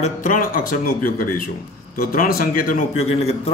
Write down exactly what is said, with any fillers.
ત્રણ અક્ષરનો ઉપયોગ કરીશું. તો ત્રણ સંકેતોનો ઉપયોગ એટલે કે